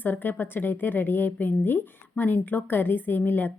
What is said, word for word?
సొరకాయ పచ్చడి అయితే రెడీ అయిపోయింది. మన ఇంట్లో కర్రీస్ ఏమీ లేక